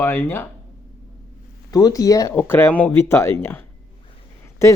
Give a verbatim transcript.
Спальня. Тут є окремо вітальня.